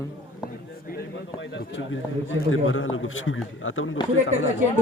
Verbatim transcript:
गुपचूप गेली ते बरं आलं गुपचूप गेली आता पण गुपचूप